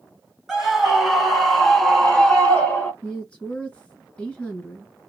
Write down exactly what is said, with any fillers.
It's worth eight hundred.